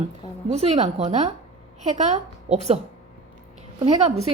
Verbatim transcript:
무수히 많거나 해가 없어. 그럼 해가 무수히